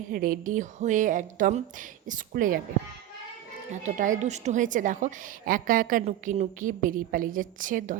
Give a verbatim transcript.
Ready হয়ে একদম স্কুলে যাবে। এতটাই দুষ্টু হয়েছে, দেখো একা একা নুকি নুকি বেরিয়ে পালিয়ে যাচ্ছে।